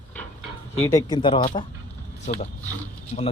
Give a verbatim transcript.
Heat ఎక్కిన తర్వాత చూద్దాం.